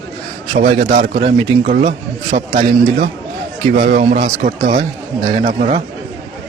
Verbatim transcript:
সবাইকে দাঁড় করে মিটিং করলো, সব তালিম দিল কিভাবে ওমরা হজ করতে হয়। দেখেন আপনারা